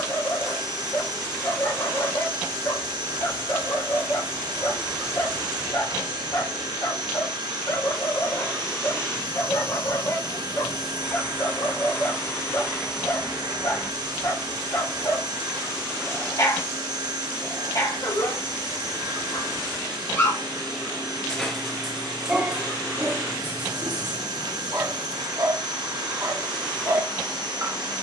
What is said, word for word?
(no speech)